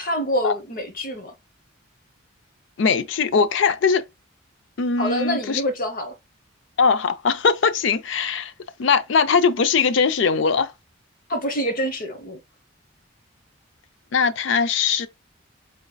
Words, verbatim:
看过美剧吗？美剧我看，但是嗯，好的，那你一定会知道他了。哦，好，行，那那他就不是一个真实人物了。他不是一个真实人物。那他是